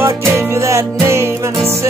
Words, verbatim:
I gave you that name and I said